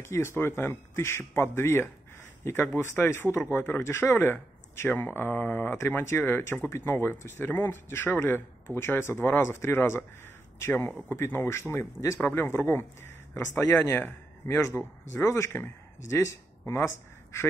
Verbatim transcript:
Такие стоят, наверное, тысячи по две. И как бы вставить футурку, во-первых, дешевле, чем, э, отремонтировать, чем купить новые. То есть ремонт дешевле получается в два раза, в три раза, чем купить новые штаны. Здесь проблема в другом. Расстояние между звездочками здесь у нас шесть.